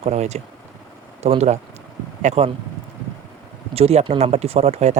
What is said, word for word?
করা হয়েছে। তো বন্ধুরা, এখন যদি আপনার নাম্বারটি ফরওয়ার্ড হয়ে থাকে